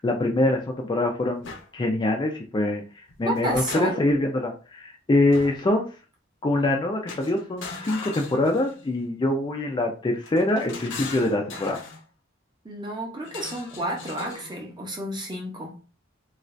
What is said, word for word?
la primera y la segunda temporada fueron geniales y pues me, me, me gustaría seguir viéndola. Eh, son, con la nueva que salió, son cinco temporadas y yo voy en la tercera, el principio de la temporada. No, creo que son cuatro, Axel, o son cinco.